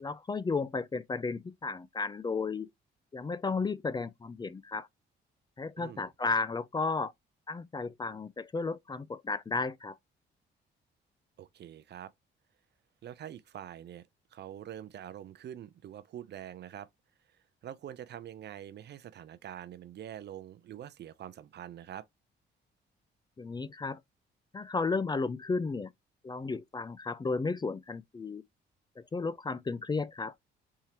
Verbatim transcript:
แล้วค่อยโยงไปเป็นประเด็นที่ต่างกันโดยยังไม่ต้องรีบแสดงความเห็นครับใช้อืภามษากลางแล้วก็ตั้งใจฟังจะช่วยลดความกดดันได้ครับ โอเคครับ แล้วถ้าอีกฝ่ายเนี่ยเขาเริ่มจะอารมณ์ขึ้นหรือว่าพูดแรงนะครับเราควรจะทำยังไงไม่ให้สถานการณ์เนี่ยมันแย่ลงหรือว่าเสียความสัมพันธ์นะครับอย่างนี้ครับถ้าเขาเริ่มอารมณ์ขึ้นเนี่ยลองหยุดฟังครับโดยไม่สวนทันทีจะช่วยลดความตึงเครียดครับ